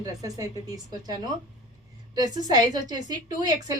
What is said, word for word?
Dresses అయితే తీసుకొచ్చాను. Dress size వచ్చేసి టూ ఎక్స్ఎల్